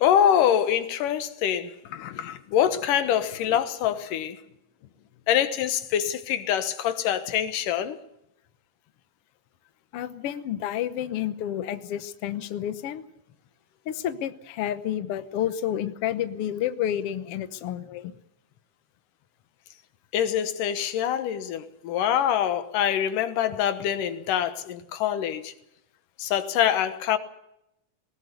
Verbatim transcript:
Oh, interesting. What kind of philosophy? Anything specific that's caught your attention? I've been diving into existentialism. It's a bit heavy, but also incredibly liberating in its own way. Existentialism. Wow, I remember dabbling in that in college. Satire and cap.